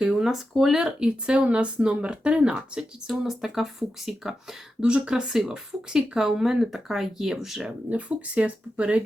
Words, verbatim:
жовтий у нас колір, і це у нас номер тринадцять, це у нас така фуксійка, дуже красива фуксійка, у мене така є вже фуксія з попередньої.